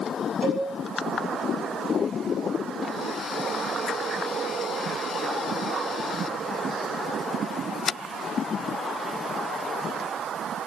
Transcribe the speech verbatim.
(no speech)